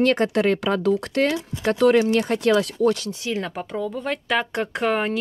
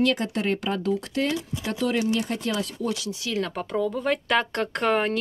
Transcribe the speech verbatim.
некоторые продукты, которые мне хотелось очень сильно попробовать, так как